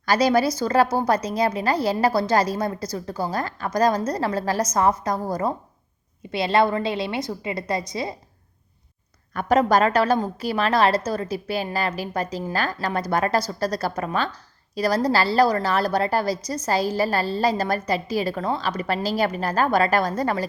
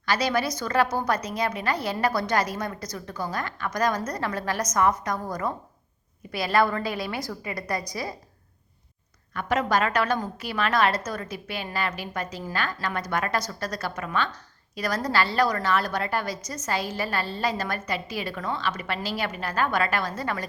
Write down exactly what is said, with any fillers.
அதே மாதிரி சுடுறப்பவும் பார்த்திங்க அப்படின்னா எண்ணெய் கொஞ்சம் அதிகமாக விட்டு சுட்டுக்கோங்க. அப்போ தான் வந்து நம்மளுக்கு நல்லா சாஃப்டாகவும் வரும். இப்போ எல்லா உருண்டைகளையுமே சுட்டு எடுத்தாச்சு. அப்புறம் பரோட்டாவில் முக்கியமான அடுத்த ஒரு டிப்பே என்ன அப்படின்னு பார்த்திங்கன்னா, நம்ம பரோட்டா சுட்டதுக்கப்புறமா இதை வந்து நல்லா ஒரு நாலு பரோட்டா வச்சு சைடில் நல்லா இந்த மாதிரி தட்டி எடுக்கணும். அப்படி பண்ணிங்க அப்படின்னா தான் பரோட்டா வந்து நம்மளுக்கு